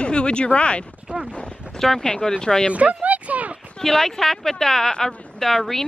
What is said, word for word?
Who would you ride? Storm. Storm can't go to Trillium. Storm likes Hack. He likes Hack, but the uh, the arena